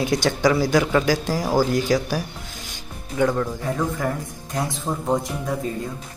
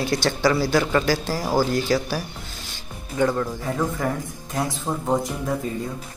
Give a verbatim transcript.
के चक्कर में इधर कर देते हैं और ये क्या होता है, गड़बड़ हो जाए। Hello friends, thanks for watching the video.